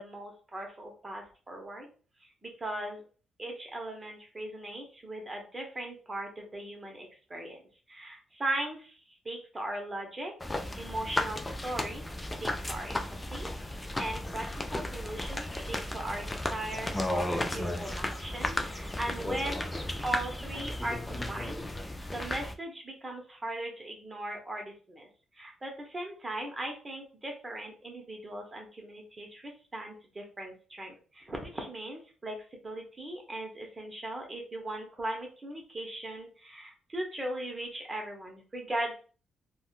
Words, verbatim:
the most powerful path forward because each element resonates with a different part of the human experience. Science speaks to our logic, emotional stories speak to our empathy, and practical solutions speak to our desire for Oh, that's meaningful nice. action. And when all three are combined, the message becomes harder to ignore or dismiss. But at the same time, I think different individuals and communities respond to different strengths, which means flexibility is essential if we want climate communication to truly reach everyone, regard,